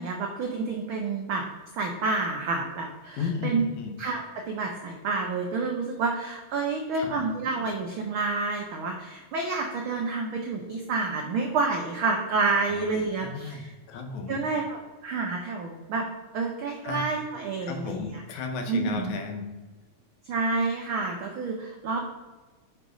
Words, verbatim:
เนี่ยแบบคือจริงๆเป็นแบบสายป่าค่ะแบบอืมเป็นอืมทางปฏิบัติสายป่าเลยก็เลยรู้สึกว่าเฮ้ยด้วยความที่เราอะอยู่เชียงรายแต่ว่าไม่อยากจะเดินทางไปถึงอีสานไม่ไหวค่ะไกลอ๋อะไรอย่างเงี้ยอครับผมก็เลยแบบหาแถวแบบเออใกอาล้ๆตัวเองครับผมอะไรอย่างเงี้ยข้ามมาอืเชียงดาวแทมนใช่ค่ะก็คือรอบ